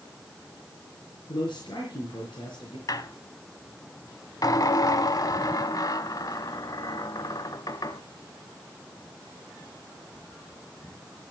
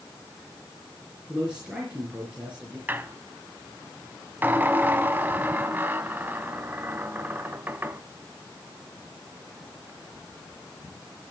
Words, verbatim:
For those striking protests, again.